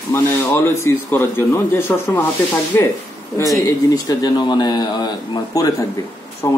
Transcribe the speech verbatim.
মানে always use করার জন্য, যে সবসময় হাতে থাকবে এই জিনিসটা যেন মানে পরে থাকবে।